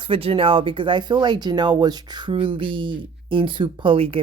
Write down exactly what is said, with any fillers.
for Janelle, because I feel like Janelle was truly into polygamy.